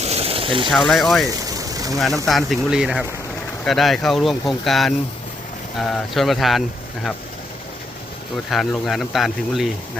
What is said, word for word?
เป็นชาวไร่อ้อยโรงงานน้ำตาลสิงห์บุรีนะครับก็ได้เข้าร่วมโครงการชลประทานนะครับชลประทานโรงงานน้ำตาลสิงห์บุรีนะ